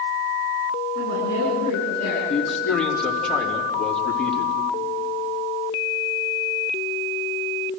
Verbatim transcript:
The experience of China was repeated.